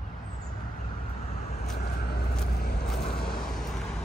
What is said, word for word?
(no speech)